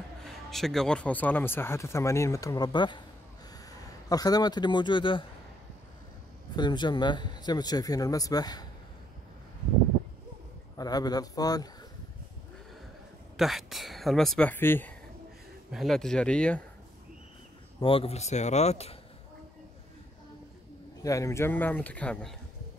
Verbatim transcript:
شقة غرفة وصالة مساحتها ثمانين متر مربع. الخدمات اللي موجودة في المجمع زي ما انتم شايفين: المسبح، ألعاب الأطفال، تحت المسبح في محلات تجارية، مواقف للسيارات، يعني مجمع متكامل.